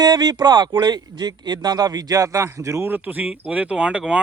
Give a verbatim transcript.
ਇਹ ਵੀ ਭਰਾ ਕੋਲੇ ਜੇ ਇਦਾਂ ਦਾ ਬੀਜਾ ਤਾਂ ਜ਼ਰੂਰ ਤੁਸੀਂ ਉਹਦੇ ਤੋਂ ਆਂਢ ਗੁਆਂਢ